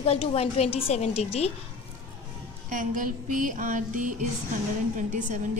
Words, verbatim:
equal to one hundred twenty-seven degree. Angle P R D is one hundred twenty-seven degree.